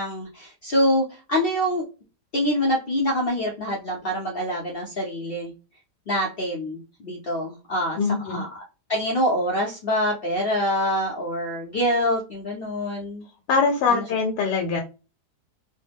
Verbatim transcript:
So, ano yung tingin mo na pinakamahirap na hadlang para mag-alaga ng sarili natin dito, ah, sa Mhm. ah, tingin mo oras ba, pera, or guilt, yung gano'n? Para Ano siya? sa'kin talaga